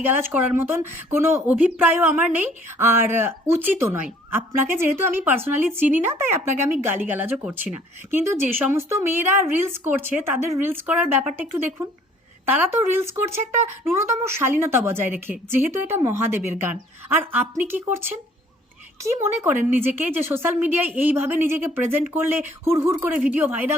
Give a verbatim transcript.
গালাজ করার মতন কোনো অভিপ্রায়ও আমার নেই, আর উচিতও নয়। আপনাকে যেহেতু আমি পার্সোনালি চিনি না, তাই আপনাকে আমি গালিগালাজও করছি না। কিন্তু যে সমস্ত মেয়েরা রিলস করছে তাদের রিলস করার ব্যাপারটা একটু দেখুন। তারা তো রিলস করছে একটা ন্যূনতম শালীনতা বজায় রেখে, যেহেতু এটা মহাদেবের গান। আর আপনি কি করছেন? কি মনে করেন নিজেকে যে সোশ্যাল মিডিয়ায় এইভাবে নিজেকে প্রেজেন্ট করলে হুড়হুড় করে ভিডিও ভাইরাল